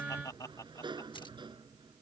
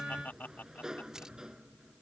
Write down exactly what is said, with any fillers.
(no speech)